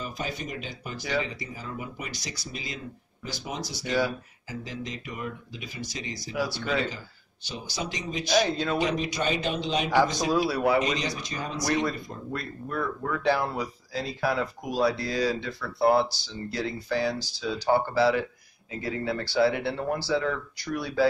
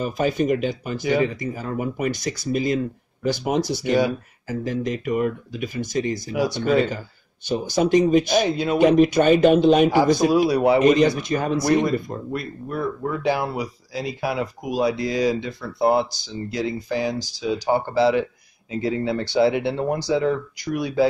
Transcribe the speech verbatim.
uh, Five Finger Death Punch. Yeah. They did, I think, around one point six million responses came yeah. in, and then they toured the different cities in That's North America. Great. So something which hey, you know, can be tried down the line to absolutely. visit Why areas which you haven't we seen would, before. We, we're, we're down with any kind of cool idea and different thoughts and getting fans to talk about it and getting them excited. And the ones that are truly begging